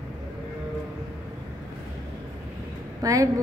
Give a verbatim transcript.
Bye.